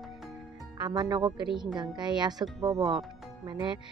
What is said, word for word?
আমার নগো করি হিঙ্গাঙ্কাই আসক বব মানে